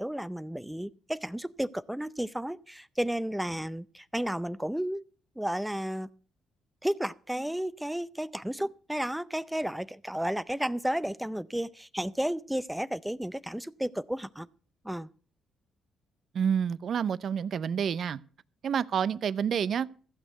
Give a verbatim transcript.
kiểu là, mình bị cái cảm xúc tiêu cực đó nó chi phối. Cho nên là ban đầu mình cũng, gọi là, thiết lập cái cái cái cảm xúc cái đó, cái cái gọi gọi là, cái ranh giới để cho người kia hạn chế chia sẻ về cái những cái cảm xúc tiêu cực của họ. Ờ. Ừm, cũng là một trong những cái vấn đề nha. Nhưng mà có những cái vấn đề nhá,